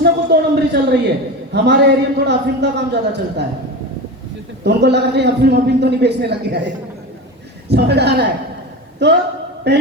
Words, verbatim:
को दो नंबरी चल रही है। हमारे एरिया में थोड़ा अफीम का काम ज्यादा चलता है, तो उनको लगा नहीं अफीम अफीम तो नहीं बेचने लग गया है, समझ आ रहा है। तो